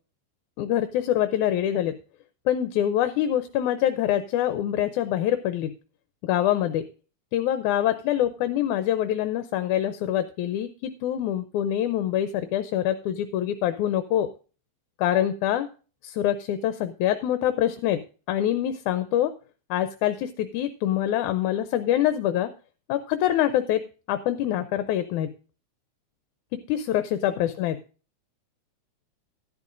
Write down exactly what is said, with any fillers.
घरचे सुरुवातीला रेडे झालेत. पण जेव्हा ही गोष्ट माझ्या घराच्या उंबऱ्याच्या बाहेर पडली, गावामध्ये, तेव्हा गावातल्या लोकांनी माझ्या वडिलांना सांगायला सुरुवात केली, की "तू मुं पुणे, मुंबईसारख्या शहरात तुझी पोरगी पाठवू नको." कारण का? सुरक्षेचा सगळ्यात मोठा प्रश्न आहे आणि मी सांगतो, आजकालची स्थिती तुम्हाला, आम्हाला सगळ्यांनाच बघा अ, खतरनाकच आहेत. आपण ती नाकारता येत नाहीत. किती सुरक्षेचा प्रश्न आहे.